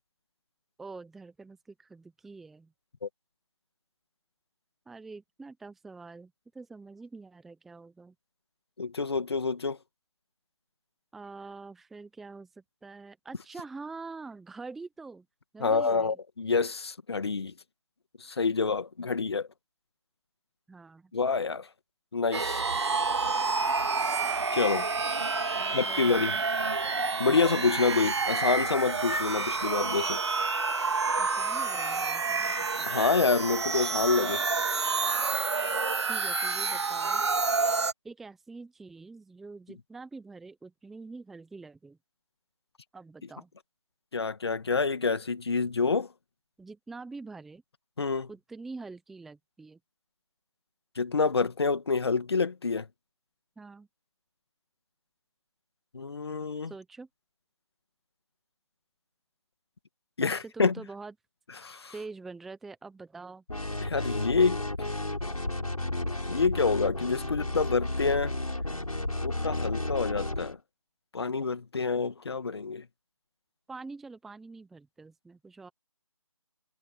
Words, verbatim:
ओ, धड़कन उसकी खुद की है। अरे इतना टफ सवाल, ये तो समझ ही नहीं आ रहा क्या होगा। सोचो सोचो सोचो। आ फिर क्या हो सकता है? अच्छा हाँ, घड़ी तो, घड़ी हाँ। है। यस, घड़ी। सही जवाब घड़ी है। हाँ। वाह यार। नाइस। चलो, आपकी बारी। बढ़िया सा पूछना, कोई आसान सा मत पूछ लेना पिछली बार जैसे। आसान लग रहा है मेरा सवाल मतलब। हाँ यार, मेरे को तो आसान लगे। ठीक है, तो ये बताओ, एक ऐसी चीज जो जितना भी भरे उतनी ही हल्की लगे। अब बताओ। क्या क्या क्या? एक ऐसी चीज जो। जितना भी भरे हम्म। उतनी हल्की लगती है। जितना भरते हैं उतनी हल्की लगती है। हाँ। हम्म। सोचो। तब से तुम तो बहुत तेज बन रहे थे, अब बताओ। यार ये ये क्या होगा कि जिसको जितना भरते हैं उतना हल्का हो जाता है। पानी भरते हैं, क्या भरेंगे? पानी, चलो पानी नहीं भरते, उसमें कुछ और।